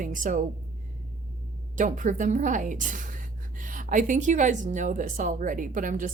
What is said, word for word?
so don't prove them right. I think you guys know this already, but I'm just